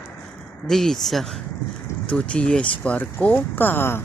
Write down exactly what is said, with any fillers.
Дивіться, тут є парковка.